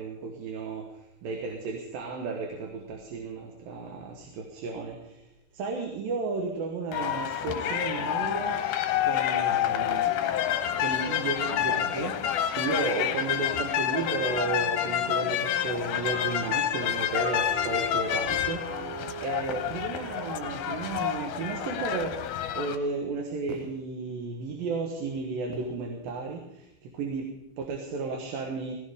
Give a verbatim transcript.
un pochino dai pensieri standard e catapultarsi in un'altra situazione. Sai, io ritrovo una situazione analoga con, con il video di io quando ho fatto il libro quando faccio un viaggio in macchina in hotel prima ascoltare una serie di video simili a documentari che quindi potessero lasciarmi